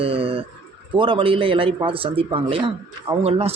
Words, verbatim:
போகிற வழியில் எல்லாரையும் பார்த்து சந்திப்பாங்க இல்லையா, அவங்கெல்லாம்